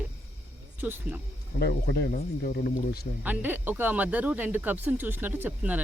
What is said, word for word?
చూస్తున్నాం. ఒకటేనా ఇంకా రెండు మూడు వచ్చినాయి అంటే ఒక మదరు రెండు కప్స్ చూసినట్టు చెప్తున్నారు.